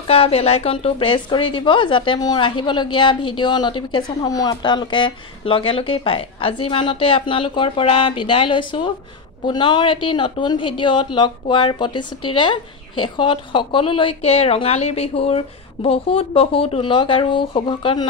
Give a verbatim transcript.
का bell आइकनটো press কৰি দিব যাতে মোৰ আহিবলগীয়া ভিডিও নোটিফিকেশন সমূহ আপোনালোকে লগে লগে পায় আজি মানতে আপোনালোকৰ পৰা বিদায় লৈছো পুনৰ এটি নতুন ভিডিওত লগ পোৱাৰ প্ৰতিশ্ৰুতিৰে শেষত সকলোলৈকে ৰঙালী বিহুৰ বহুত বহুত উলগ আৰু শুভকামনা